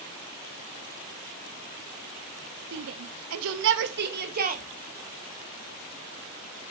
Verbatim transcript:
Eat it, and you'll never see me again.